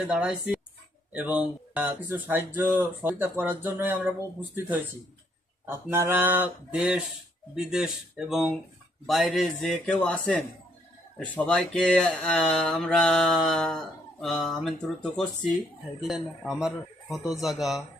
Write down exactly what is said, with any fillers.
দাঁড়াইছি এবং কিছু সাহায্য সহযোগিতা করার জন্যই আমরা উপস্থিত হয়েছি। আপনারা দেশ বিদেশ এবং বাইরে যে কেউ আছেন সবাইকে আমরা আমন্ত্রিত করছি। আমার কত জায়গা